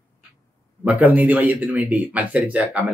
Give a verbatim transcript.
മക്കൾ നീതി മയ്യത്തിനു വേണ്ടി മത്സരിച്ച കമൽ